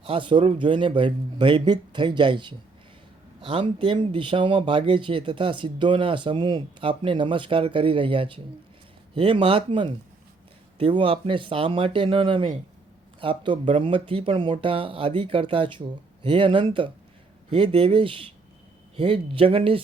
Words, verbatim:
આ સ્વરૂપ જોઈને ભય ભયભીત થઈ જાય છે. આમ તેમ દિશાઓમાં ભાગે છે તથા સિદ્ધોના સમૂહ આપને નમસ્કાર કરી રહ્યા છે. હે મહાત્મન, તેઓ આપને શા માટે ન નમે? આપ તો બ્રહ્મથી પણ મોટા આદિ કરતા છો. હે અનંત, હે દેવેશ, હે જગન્નીશ